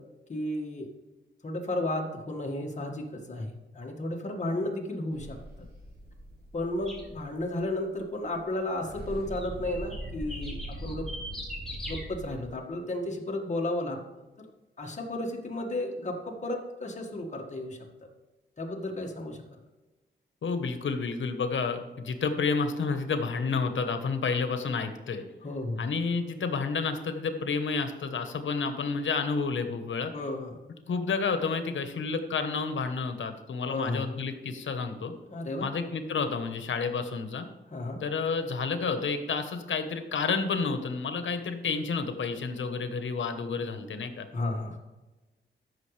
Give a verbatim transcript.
की थोडेफार वाद होणं हे साहजिकच आहे आणि थोडेफार भांडणं देखील होऊ शकतात. पण मग भांडणं झाल्यानंतर पण आपल्याला असं करून चालत नाही ना, की आपण गप गप्पच राहिलो. तर आपल्याला त्यांच्याशी परत बोलावं लागतं. तर अशा परिस्थितीमध्ये गप्पा परत कशा सुरू करता येऊ शकतात? त्याबद्दल काही सांगू शकाल? हो, बिलकुल, बिलकुल. बघा, जिथं प्रेम असतं ना, तिथं भांडणं होतात. आपण पहिल्यापासून ऐकतोय हो, हो. आणि जिथं भांडण असतं, तिथं प्रेमही असतंच. असं पण आपण म्हणजे अनुभवलंय खूप वेळा. हं. बट खूपदा काय होतं माहिती आहे का, क्षुल्लक कारणावरून भांडणं होतात. तुम्हाला माझ्याबद्दल एक किस्सा सांगतो. अरे वाह! माझा एक मित्र होता म्हणजे शाळेपासूनचा. हां, हां. तर अ, झालं काय होतं, एकदा असंच काहीतरी कारण पण नव्हतं आणि मला काहीतरी टेन्शन होतं पैशांचं वगैरे, घरी वाद वगैरे झालते नाही का. हां, हां.